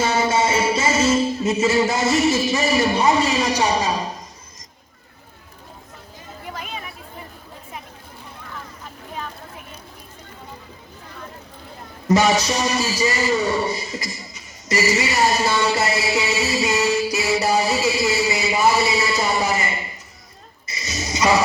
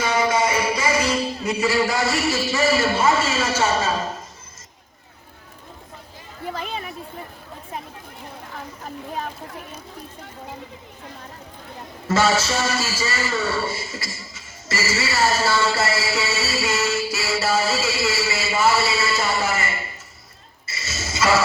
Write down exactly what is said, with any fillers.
का एक कैदी भी तिरंगाजी के खेल में भाग लेना चाहता है। ये वही है ना जिसमें एक सैनिक अंधे आंखों से एक तीर से बम से मार के बादशाह की जय हो। पृथ्वीराज नाम का एक कैदी भी तीरंगाजी के खेल में भाग लेना चाहता है।